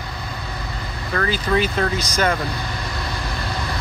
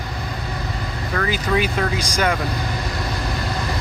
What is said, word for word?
thirty-three thirty-seven.